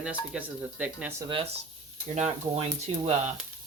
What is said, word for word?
this because of the thickness of this. You're not going to uh,